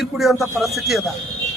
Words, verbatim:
ಕುಡಿಯುವಂತ ಪರಿಸ್ಥಿತಿ ಅದ.